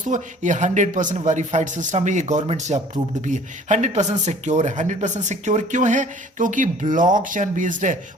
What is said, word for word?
दोस्तों ये hundred percent verified system है, ये गवर्नमेंट से अप्रूव्ड भी है, हंड्रेड परसेंट सिक्योर है। हंड्रेड परसेंट सिक्योर क्यों है? क्योंकि ब्लॉकचेन बेस्ड है